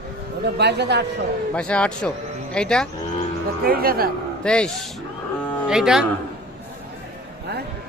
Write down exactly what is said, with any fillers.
বাইশ হাজার আটশো বাইশ হাজার আটশো এইটা তেইশ হাজার তেইশ এইটা